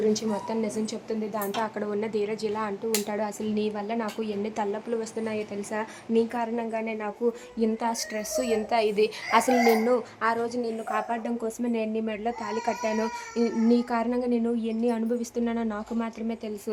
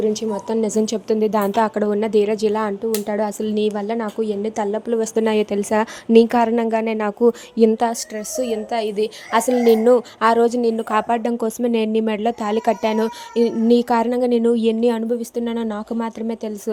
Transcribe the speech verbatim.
గురించి మొత్తం నిజం చెప్తుంది. దాంతో అక్కడ ఉన్న ధీరజ్ ఇలా అంటూ ఉంటాడు, అసలు నీ వల్ల నాకు ఎన్ని తలనొప్పులు వస్తున్నాయో తెలుసా, నీ కారణంగానే నాకు ఇంత స్ట్రెస్ ఇంత ఇది, అసలు నిన్ను ఆ రోజు నిన్ను కాపాడడం కోసమే నేను నీ మెడలో తాళి కట్టాను, నీ కారణంగా నేను ఎన్ని అనుభవిస్తున్నానో నాకు మాత్రమే తెలుసు.